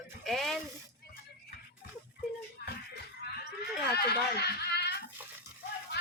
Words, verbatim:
And sino kaya ito, guys?